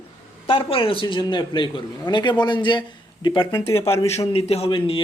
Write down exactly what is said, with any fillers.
তারপর এনওসির জন্য অ্যাপ্লাই করবেন। অনেকে বলেন যে ডিপার্টমেন্ট থেকে পারমিশন নিতে হবে, নিয়ে